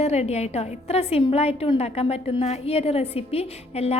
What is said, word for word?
Ready ആയിട്ടോ. ഇത്ര സിമ്പിളായിട്ട് ഉണ്ടാക്കാൻ പറ്റുന്ന ഈ ഒരു റെസിപ്പി എല്ലാ